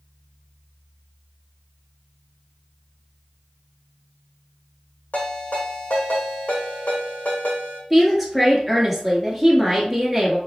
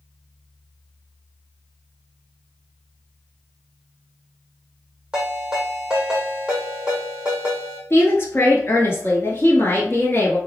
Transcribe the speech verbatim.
Felix prayed earnestly that he might be enabled